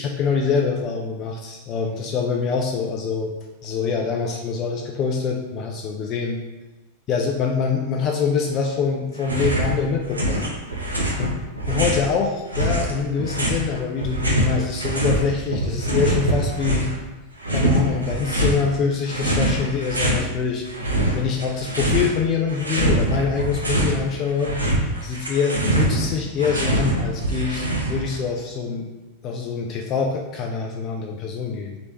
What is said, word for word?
Ich habe genau dieselbe Erfahrung gemacht. Ähm, das war bei mir auch so. Also, so ja, damals hat man so alles gepostet, man hat so gesehen, ja, so man man man hat so 'n bisschen was vom vom Leben der anderen mitbekommen. Und heute auch, ja, in 'nem gewissen Sinn, aber wie du wie du meinst, ist so oberflächlich, das ist eher schon fast wie, keine Ahnung, bei Instagram fühlt sich das fast schon eher so an, als würde ich, wenn ich auf das Profil von jemandem gehe oder mein eigenes Profil anschaue, sieht's eher fühlt es sich eher so an, als gehe ich würde ich so auf so 'n auf so 'n T V-Kanal von 'ner anderen Person gehen.